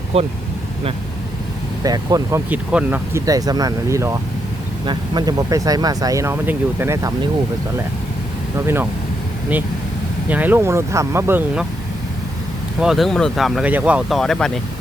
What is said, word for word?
คนนะแต่คนความคิดคนเนาะคิดได้สำนันอะไรหรอนะมันจะบอกไปไซมาไซเนาะมันยังอยู่แต่ในถ้ำในหูไปตอนแรกเนาะพี่น้องนี่อยากให้โลกมนุษย์ถ้ำมาเบิ่งเนาะว่าถึงมนุษย์ถ้ำแล้วก็อยากว่าต่อได้ป่ะนี่